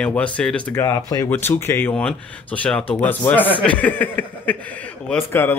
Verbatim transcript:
And Wes here, this is the guy I played with two K on. So shout out to Wes. Wes, Wes kind of